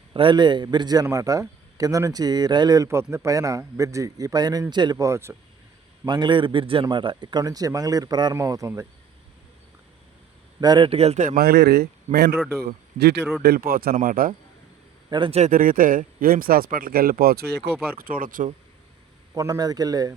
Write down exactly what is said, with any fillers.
Railway bridge అనమాట. కింద నుంచి రైలు వెళ్ళిపోతుంది, పైన బ్రిడ్జి, ఈ పైన నుంచి వెళ్ళిపోవచ్చు. మంగళగిరి బ్రిడ్జి అనమాట. ఇక్కడ నుంచి మంగళగిరి ప్రారంభం అవుతుంది. డైరెక్ట్గా వెళ్తే Mangalagiri main road GT road వెళ్ళిపోవచ్చు అనమాట. ఎడం చేయి తిరిగితే ఎయిమ్స్ హాస్పిటల్కి వెళ్ళిపోవచ్చు. ఎకో పార్క్ చూడవచ్చు. కొండ మీదకి వెళ్ళే